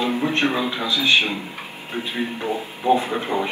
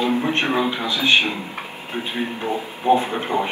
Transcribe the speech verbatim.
A mutual transition between both, both approaches.